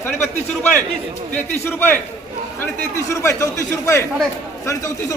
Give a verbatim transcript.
साडे बत्तीसशे रुपये, तेहतीसशे रुपये, साडे तेहतीसशे रुपये, चौतीसशे रुपये, साडे चौतीस